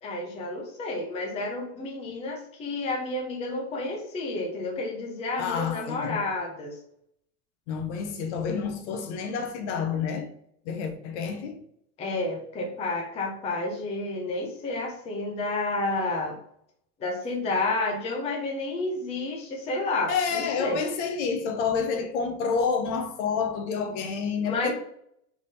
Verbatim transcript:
É, já não sei, mas eram meninas que a minha amiga não conhecia, entendeu? Que ele dizia, ah, minhas Ah, sim. namoradas. Não conhecia. Talvez não fosse nem da cidade, né? De repente. É, capa- capaz de nem ser assim da, da cidade, ou vai ver nem existe, sei lá, não É, eu sei. pensei nisso. Talvez ele comprou uma foto de alguém, né? Mas Porque